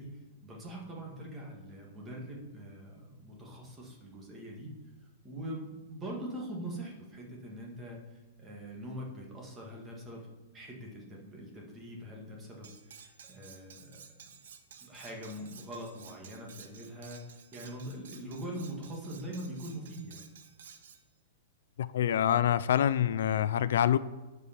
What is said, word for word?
بانصحك طبعًا ترجع لمدرب آآ متخصص في الجزئية دي، وبرضه تاخد نصيحته في حتة إن أنت آآ نومك بيتأثّر، هل ده بسبب حدة التب التدريب، هل ده بسبب آآ حاجة م غلط معيّنة بتعملها، يعني برضه ال الرجوع للمتخصص دايمًا بيكون مفيد يعني. دي حقيقة، أنا فعلًا هارجع له